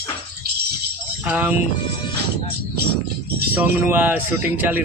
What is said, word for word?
આમ સોંગનું આ શૂટિંગ ચાલી